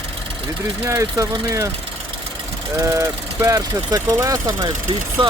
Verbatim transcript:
Відрізняються вони, е, перше, це колесами. Під